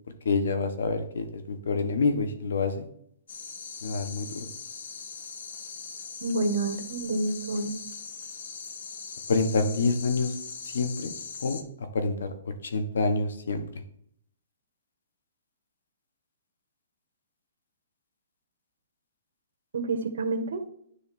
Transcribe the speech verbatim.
porque ella va a saber que ella es mi peor enemigo y si lo hace, me va a dar muy duro. Bueno, Ángel de mi sol. ¿Aparentar diez años siempre o aparentar ochenta años siempre? Físicamente,